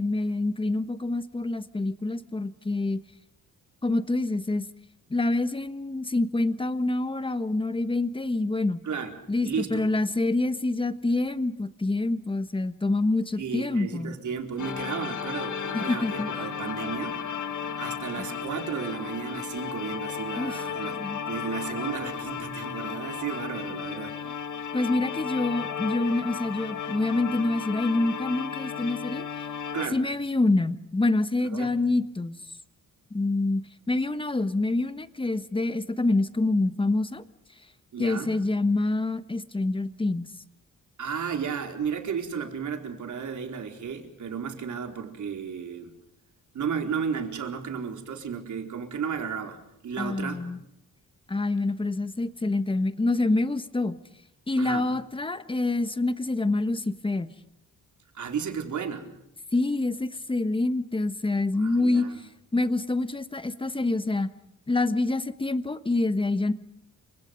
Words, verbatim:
me inclino un poco más por las películas porque, como tú dices, es la ves en cincuenta una hora o una hora y veinte y bueno, Claro, listo, pero listo. la serie sí ya tiempo, tiempo, o sea, toma mucho Y tiempo. necesitas tiempo. Me quedaba, me acuerdo, era época de pandemia, hasta las cuatro de la mañana, cinco viendo así Uf, la, la- desde la segunda a la quinta temporada. Así bárbaro, la verdad. pues mira que yo, yo, una- o sea, yo obviamente no voy a decir, ay, nunca, nunca he visto una serie. Sí Claro. me vi una, bueno, hace ya Oh, añitos. Mm, me vi una o dos, me vi una que es de, esta también es como muy famosa, que ya. se llama Stranger Things. Ah, ya. Mira que he visto la primera temporada de ahí la dejé, pero más que nada porque no me, no me enganchó, no que no me gustó, sino que como que no me agarraba. ¿Y la otra? Ay, ay, bueno, pero esa es excelente, a mí me- no sé, me gustó. Y Ajá. la otra es una que se llama Lucifer. Ah, dice que es buena. Sí, es excelente, o sea, es Ah, ya. muy, me gustó mucho esta, esta serie, o sea, las vi ya hace tiempo y desde ahí ya